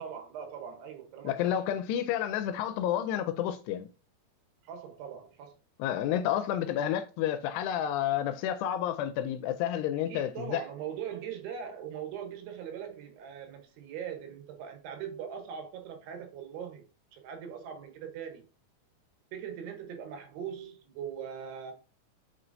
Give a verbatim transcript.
طبعا، لا طبعا، ايوه الكلام ده لكن لو صح. كان في فعلا ناس بتحاول تبوظني انا كنت بوظت يعني. حصل طبعا، حصل. آه، ان انت اصلا بتبقى هناك في في حاله نفسيه صعبه، فانت بيبقى سهل ان انت اكيد طبعا، تتزق. وموضوع الجيش ده وموضوع الجيش ده خلي بالك بيبقى نفسيات. انت انت عديت باصعب فتره في حياتك، والله مش هتعدي باصعب من كده تاني. فكره ان انت تبقى محبوس جوه